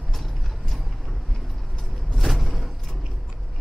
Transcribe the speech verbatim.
(no speech)